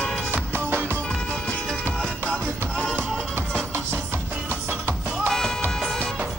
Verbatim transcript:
(no speech)